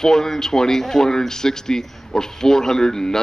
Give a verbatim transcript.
four hundred twenty, four hundred sixty, or four hundred ninety.